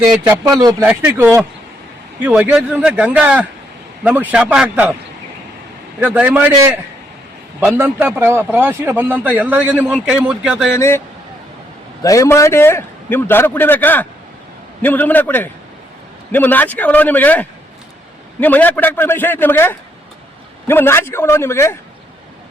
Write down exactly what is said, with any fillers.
ಚಪ್ಪಲು plastic ಈ ಒಗೆಯೋದ್ರಿಂದ ಗಂಗಾ ನಮಗೆ ಶಾಪ ಆಗ್ತಾವೆ. ಈಗ ದಯಮಾಡಿ ಬಂದಂಥ ಪ್ರವಾಸಿಗರು ಬಂದಂಥ ಎಲ್ಲರಿಗೆ ನಿಮ್ಗೊಂದು ಕೈ ಮುಗಿದು ಕೇಳ್ತಾ ಇದೀನಿ, ದಯಮಾಡಿ ನಿಮ್ಮ ದಾರು ಕುಡಿಬೇಕಾ? ನಿಮ್ಮ ಸುಮ್ಮನೆ ಕುಡಿ. ನಿಮ್ಮ ನಾಚಿಕೆ ಅವಳೋ ನಿಮಗೆ? ನಿಮ್ಮ ಮನೆಯಾಗ ಕುಡಿಯೋಕೆ ಪರ್ಮಿಷನ್ ಐತೆ ನಿಮಗೆ? ನಿಮ್ಮ ನಾಚಿಕೆ ಅವಳೋ ನಿಮಗೆ?